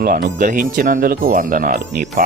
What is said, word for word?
అనుగ్రహించినందుకు వందనాలు. నీ